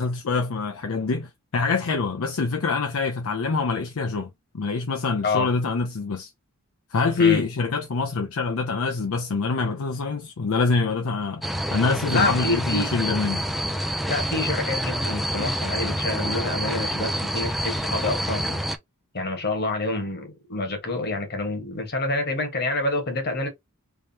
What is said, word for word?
دخلت شويه في الحاجات دي. هي حاجات حلوه، بس الفكره انا خايف اتعلمها وما الاقيش ليها شغل، ما الاقيش مثلا الشغل اه. داتا اناليسيس بس. فهل في امم شركات في مصر بتشغل داتا اناليسيس بس من غير ما يبقى داتا ساينس، ولا لازم يبقى داتا اناليسيس لا، ومعاه في جزء من في الماشين ليرنينج؟ لا في شركات كتير في مصر عادي بتشتغل داتا اناليست بس، ودي حاجات صحابي اصلا يعني ما شاء الله عليهم، ما ذاكروا يعني، كانوا من سنه تانية تقريبا كان يعني بدأوا في الداتا